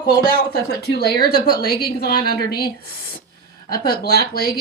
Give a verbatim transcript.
Cold out, so I put two layers. I put leggings on underneath. I put black leggings.